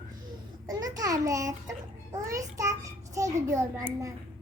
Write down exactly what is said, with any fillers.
Onu tercih ettim. O yüzden işe gidiyorum annem.